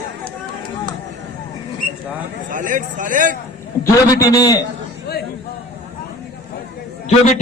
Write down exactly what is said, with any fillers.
जो भी टीमें जो भी